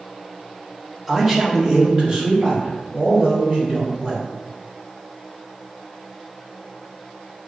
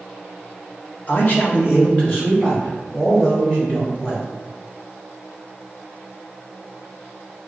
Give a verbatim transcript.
I shall be able to sweep out all those you don't like.